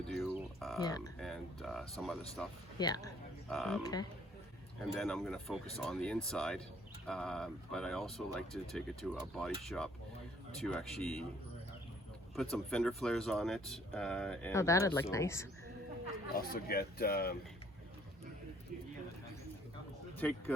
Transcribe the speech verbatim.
do um, yeah. and uh, some other stuff. Yeah. Um, okay. And then I'm going to focus on the inside, um, but I also like to take it to a body shop to actually put some fender flares on it. Uh, and oh, that'd also, look nice. Also get um, take. Uh,